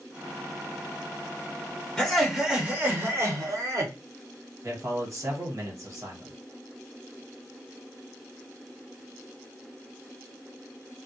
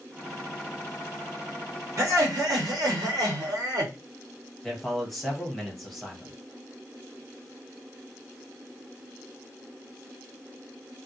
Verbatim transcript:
Then followed several minutes of silence.